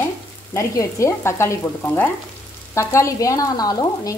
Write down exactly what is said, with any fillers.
நறுக்கி வச்சு தக்காளி போட்டுக்கோங்க. தக்காளி வேணானாலும் நீங்கள்